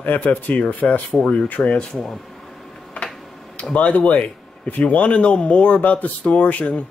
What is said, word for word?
F F T, or fast Fourier transform. By the way, if you want to know more about distortion